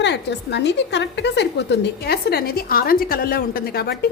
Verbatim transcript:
Add చేస్తున్నాను. ఇది కరెక్ట్గా సరిపోతుంది. కేసరి అనేది ఆరెంజ్ కలర్లో ఉంటుంది కాబట్టి